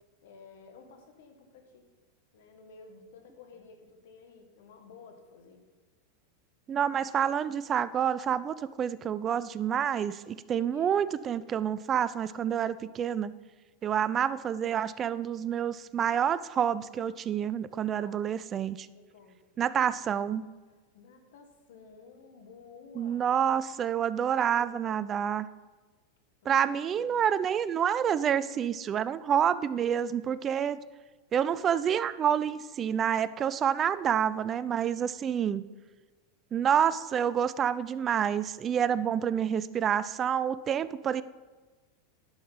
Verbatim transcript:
é, é um passatempo para ti, né? No meio de tanta correria que tu tem aí, é uma boa tu fazer. Não, mas falando disso agora, sabe outra coisa que eu gosto demais e que tem muito tempo que eu não faço, mas quando eu era pequena, eu amava fazer, eu acho que era um dos meus maiores hobbies que eu tinha quando eu era adolescente. Conta. Natação. Natação, boa. Nossa, eu adorava nadar. Para mim não era nem, não era exercício, era um hobby mesmo, porque eu não fazia aula em si, na época eu só nadava, né? Mas assim, nossa, eu gostava demais e era bom para minha respiração. O tempo parecia